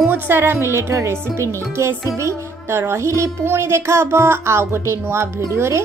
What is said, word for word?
बहुत सारा मिलेटर रेसिपी नहीं के आसीबी। तो रहिली पुणी देखा आउ गोटे नुआ वीडियो रे।